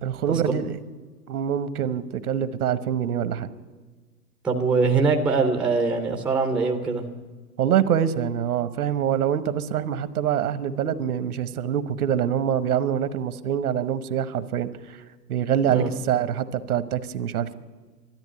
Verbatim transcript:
الخروجة بس. دي ممكن تكلف بتاع ألفين جنيه ولا حاجة. طب وهناك بقى ال- آه، يعني اسعار عامله ايه وكده؟ والله كويسة يعني، اه فاهم. هو لو انت بس رايح مع حتى بقى أهل البلد م- مش هيستغلوك وكده، لأن هم بيعاملوا هناك المصريين على إنهم سياح حرفيا. بيغلي عليك امم. السعر حتى بتاع التاكسي، مش عارف.